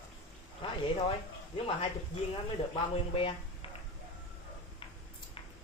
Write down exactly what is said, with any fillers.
Đó vậy thôi. Nếu mà hai mươi viên á mới được ba mươi am pe.